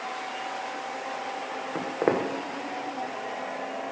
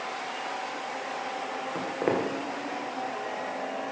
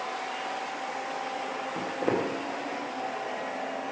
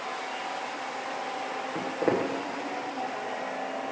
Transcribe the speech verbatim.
(no speech)